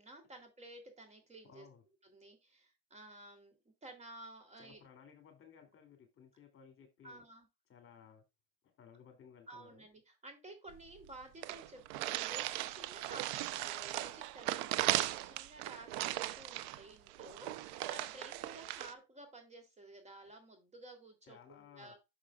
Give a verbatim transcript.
తన ప్లేట్ తనే క్లీన్ ఓహ్! చేసుకుంటుంది. ఆహ్, తన చాలా ఆహ్ ప్రణాళికబద్ధంగా ఎళ్తున్నారు మీరు. ఇప్పటి నుంచే పనులు చెప్పి, ఆ! చాలా ప్రణాళికబద్ధంగా వెళ్తున్నారు. అవునండి. అంటే కొన్ని బాధ్యతలు చెప్తానండి. చిన్న చిన్న టాస్కులండి. రోజుకి తనకి చిన్న చిన్న టాస్కులు ఇస్తూ ఉంటే ఇంట్లో, తన బ్రెయిన్ కూడా షార్ప్‌గా పనిచేస్తది గదా! అలా మొద్దుగా చాలా కూర్చోకుండా